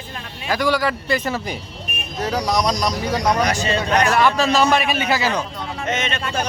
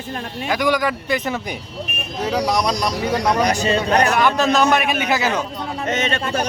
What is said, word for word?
এতগুলো কার্ড পেয়েছেন আপনি? আপনার নাম্বার এখানে লেখা কেন?